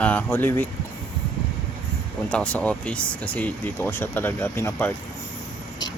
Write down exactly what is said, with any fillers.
uh, Holy Week punta ko sa office kasi dito ko siya talaga pinapark.